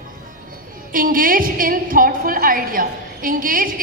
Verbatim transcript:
Engage in thoughtful idea. Engage